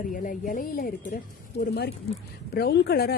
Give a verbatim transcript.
இலை இலையில இருக்கிற ஒரு மாதிரி ப்ரௌன் கலரா